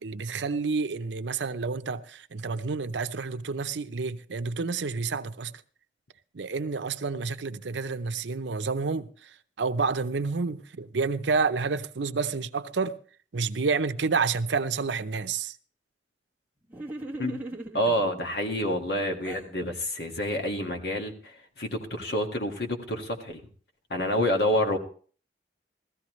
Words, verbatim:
اللي بتخلي ان مثلا لو انت انت مجنون انت عايز تروح لدكتور نفسي ليه؟ لان الدكتور النفسي مش بيساعدك اصلا. لان اصلا مشاكل الدكاتره النفسيين معظمهم او بعض منهم بيعمل كده لهدف الفلوس بس مش اكتر. مش بيعمل كده عشان فعلا يصلح الناس. اه ده حقيقي والله بجد، بس زي اي مجال في دكتور شاطر وفي دكتور سطحي. انا ناوي ادور